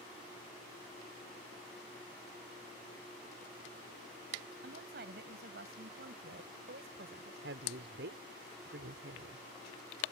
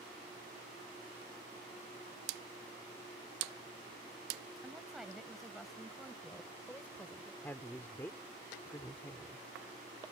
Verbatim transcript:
On one side of it was a rustling cornfield, always pleasant. Had to use bait? Didn't tell you.